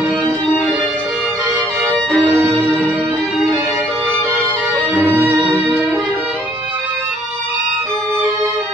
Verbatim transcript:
(no speech)